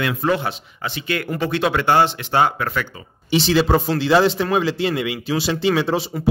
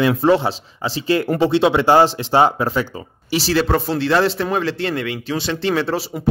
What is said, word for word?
ven flojas, así que un poquito apretadas está perfecto. Y si de profundidad este mueble tiene veintiún centímetros, un